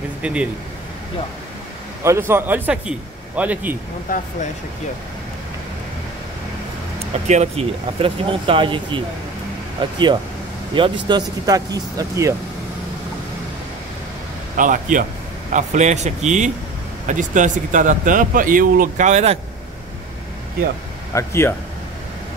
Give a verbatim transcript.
Vocês entenderem. Aqui, ó. Olha só, olha isso aqui. Olha aqui. Vou montar a flecha aqui, ó. Aquela aqui, a flecha de montagem aqui. Aqui, ó. E olha a distância que tá aqui, aqui, ó. Olha lá, aqui, ó. A flecha aqui, a distância que tá da tampa e o local era aqui, ó. Aqui, ó.